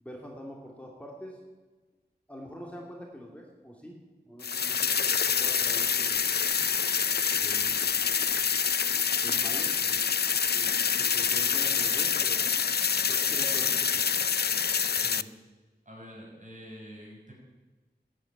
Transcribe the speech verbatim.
ver fantasmas por todas partes. A lo mejor no se dan cuenta que los ves, o sí, o no se dan cuenta que todo a través del maíz, que se puede que lo ves, pero a ver, eh,